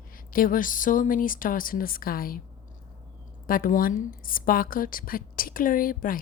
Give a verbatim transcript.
There were so many stars in the sky, but one sparkled particularly bright.